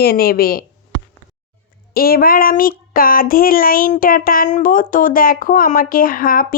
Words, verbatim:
নেবে। এবার আমি কাঁধের লাইনটা টানবো। তো দেখো আমাকে হাফ